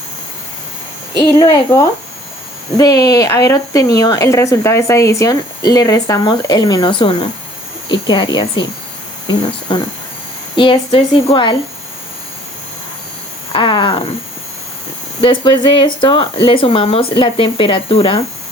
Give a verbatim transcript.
Y luego de haber obtenido el resultado de esta división, le restamos el menos uno. Y quedaría así, menos uno. Y esto es igual a... Después de esto le sumamos la temperatura